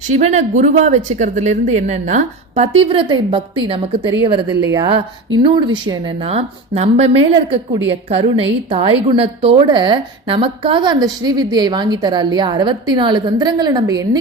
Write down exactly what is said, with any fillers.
சிவனை குருவா வச்சுக்கிறதுல இருந்து என்னன்னா பதிவிரத்தை பக்தி நமக்கு தெரிய வருது இல்லையா. இன்னொரு விஷயம் என்னன்னா, நம்ம மேல இருக்கக்கூடிய கருணை தாய் குணத்தோட நமக்காக அந்த ஸ்ரீவித்யை வாங்கி தரா இல்லையா. அறுபத்தி நாலு தந்திரங்களை நம்ம என்ன